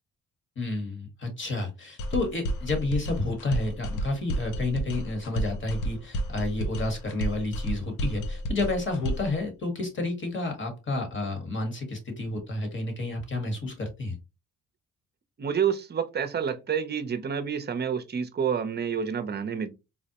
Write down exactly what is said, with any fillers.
हुँ, अच्छा। तो ए जब ये सब होता है अ, काफ़ी अ, कहीं न कहीं अ, समझ आता है कि अ, ये उदास करने वाली चीज़ होती है। तो जब ऐसा होता है तो किस तरीके का आपका अ, मानसिक स्थिति होता है? कहीं न कहीं आप क्या महसूस करते हैं? मुझे उस वक़्त ऐसा लगता है कि जितना भी समय उस चीज़ को हमने योजना बनाने में